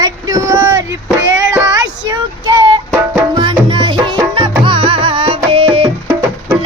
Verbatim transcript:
लड्डू और पेड़ा शिव के मन ही न भावे।